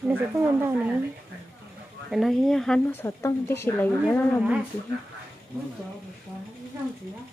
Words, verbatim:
nó sẽ tăng đâu nữa cái này hắn nó sợ tăng cái gì lại nó là một gì